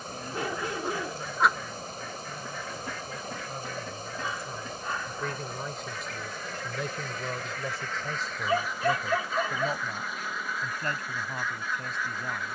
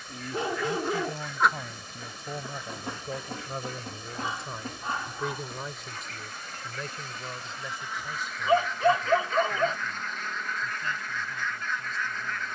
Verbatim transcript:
Mother England all the time and breathing life into you and making the world as blessed place for you. Rocket, the Network, and fled from the harbour of Thurston Ground.